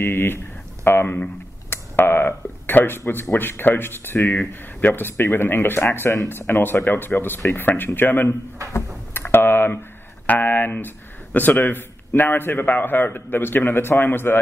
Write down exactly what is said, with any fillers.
He um, uh, coached, was, which coached to be able to speak with an English accent and also be able to be able to speak French and German. Um, and the sort of narrative about her that was given at the time was that